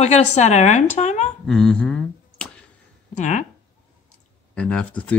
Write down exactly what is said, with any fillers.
We got to start our own timer? Mm-hmm. All right. And after three